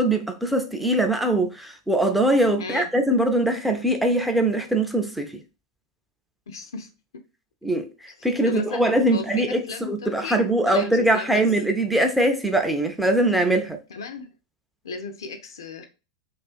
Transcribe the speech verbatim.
بيبقى قصص تقيلة بقى و... وقضايا وبتاع، مم. لازم برضو ندخل فيه أي حاجة من ريحة الموسم الصيفي. يعني فكرة طب إن هو مثلا لازم هو يبقى في ليه إكس افلام وتبقى طب حربوقة زي وترجع مسلسلات حامل، اكس دي دي أساسي بقى، يعني إحنا لازم نعملها. كمان لازم في اكس